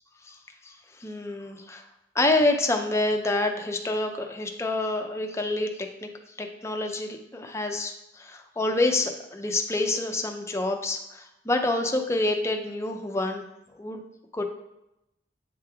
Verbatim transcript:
Hmm. I read somewhere that historic, historically technic, technology has always displaced some jobs, but also created new one. Would could